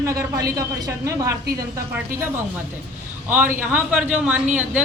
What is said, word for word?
नगर पालिका परिषद में भारतीय जनता पार्टी का बहुमत है और यहाँ पर जो माननीय अध्यक्ष